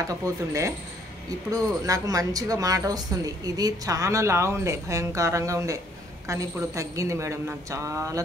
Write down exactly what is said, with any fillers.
రాకపోతుండే ఇప్పుడు నాకు మంచిగా మాట వస్తుంది. ఇది చాలా లావు ఉండే, భయంకరంగా ఉండే, కానీ ఇప్పుడు తగ్గింది మేడం. నాకు చాలా